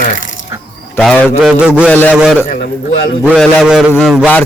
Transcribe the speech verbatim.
তাও তো গোয়ালে আবার গোয়ালে আবার বার